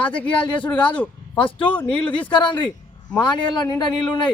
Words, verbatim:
రాజకీయాలు చేసుడు కాదు, ఫస్ట్ నీళ్లు తీసుకురండి, మా నీళ్ళలో నిండా నీళ్లు ఉన్నాయి.